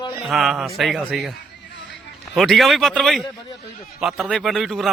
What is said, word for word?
ਹਾਂ ਹਾਂ ਸਹੀ ਗੱਲ ਸਹੀ ਗੱਲ। ਹੋ ਠੀਕ ਆ ਬਈ ਪਾਤਰ ਬਾਈ, ਪਾਤਰ ਦੇ ਪਿੰਡ ਵੀ ਟੂਰ